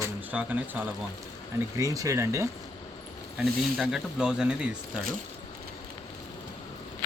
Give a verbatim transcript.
Stock అనేది చాలా బాగుంది అండ్ గ్రీన్ షేడ్ అండి. అండ్ దీనికి తగ్గట్టు బ్లౌజ్ అనేది ఇస్తాడు.